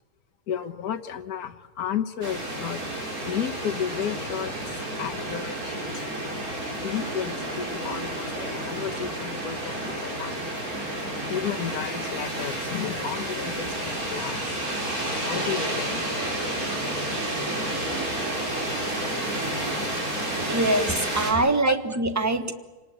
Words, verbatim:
Your watch ana- answered not. Need to be weight loss at your age. Intensity monitored conversation for topic time. Even giant letters and complicated step class. Everywhere. Yes, I like the idea